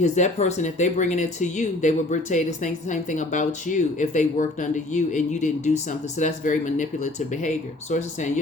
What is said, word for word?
Because that person, if they're bringing it to you, they would say the same, same thing about you if they worked under you and you didn't do something. So that's very manipulative behavior. Source is saying you